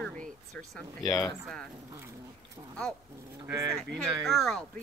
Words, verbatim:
mates or something. Yeah. Was, uh, oh. Hey, be hey nice. Earl, be